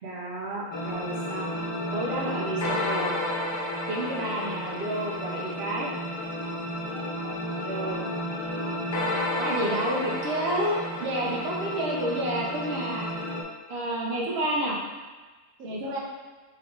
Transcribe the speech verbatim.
Có, rồi xong tối đó bạn đi xe vô, kiếm cái ba nào vô quậy cái vô, có gì đâu được chứ. Nhà thì có cái chơi của già thôi mà. À, ngày thứ ba nào, ngày thứ ba